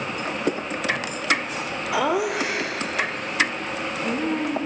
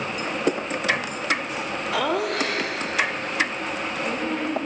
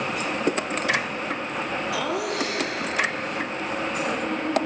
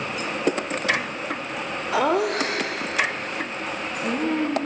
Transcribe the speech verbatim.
(no speech)